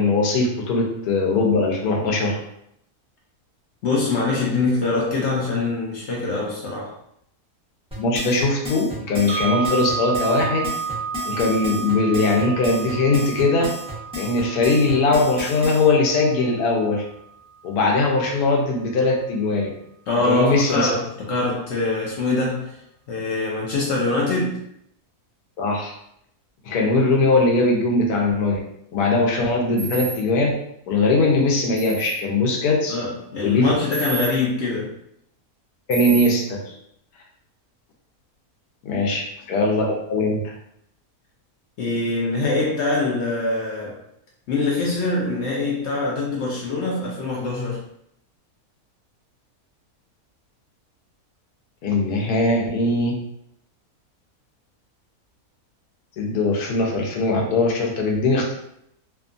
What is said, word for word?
وصيف بطولة أوروبا ألفين وحداشر. بص معلش اديني اختيارات كده عشان مش فاكر قوي الصراحة. الماتش ده شفته كان كمان خلص تلاتة واحد، وكان بال- يعني ممكن أديك هنت كده إن الفريق اللي لعب برشلونة ده هو اللي سجل الأول، وبعدها برشلونة ردت بتلات أجوان. اه وكمان ميسي افتكرت مسك. افتكرت آه، اسمه ايه ده؟ آه، مانشستر يونايتد. صح. كان وين روني هو اللي جاب الجون بتاع المجر، وبعدها برشلونة ردت بتلات أجوان، والغريب إن ميسي ما جابش، كان بوسكاتس اه ودي الماتش ده كان غريب كده. كان انيستا. ماشي يلا وانت. آه، النهائي بتاع ال- آه، مين اللي خسر النهائي بتاع ضد برشلونة في ألفين وحداشر؟ النهائي ضد برشلونة في ألفين وحداشر، طب اديني